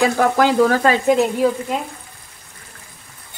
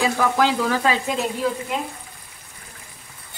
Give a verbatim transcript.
Chicken popcorn दोनों side से ready हो चुके हैं।